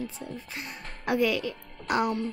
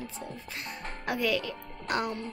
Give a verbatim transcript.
Okay, um